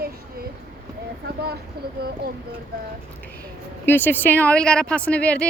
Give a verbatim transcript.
beşdir. E, Sabah klubu ondur və Yusif Hüseyin Avil qara pasını verdi.